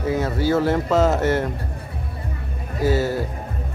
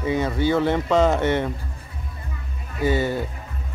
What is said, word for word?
en el río Lempa eh, eh,